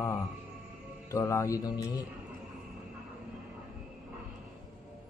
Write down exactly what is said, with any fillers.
ตัวเราอยู่ตรงนี้